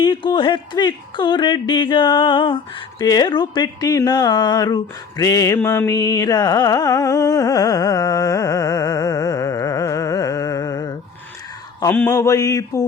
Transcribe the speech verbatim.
నీకు హెత్విక్కు రెడ్డిగా పేరు పెట్టినారు ప్రేమ మీరా. అమ్మ వైపు